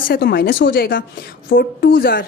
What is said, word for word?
है तो माइनस हो जाएगा। Four to tsar